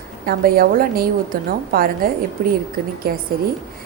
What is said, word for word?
நம்ம எவ்வளோ நெய் ஊற்றணும் பாருங்கள் எப்படி இருக்குன்னு கேசரி.